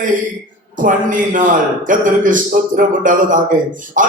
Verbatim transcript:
பண்ணினாள். கர்த்தருக்கு ஸ்தோத்திரம் உண்டாவதாக.